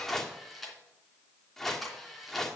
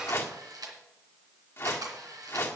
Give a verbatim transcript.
(no speech)